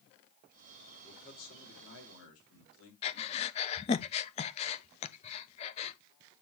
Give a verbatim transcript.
We'll cut some of the guide wires from the blink.